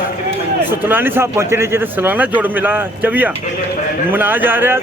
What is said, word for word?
ਸਤਲਾਨੀ ਸਾਹਿਬ ਪਹੁੰਚੇ ਨੇ, ਜਿਹੜੇ ਸਾਲਾਨਾ ਜੁੜ ਮੇਲਾ ਚਵੀਆ ਮਨਾਇਆ ਜਾ ਰਿਹਾ।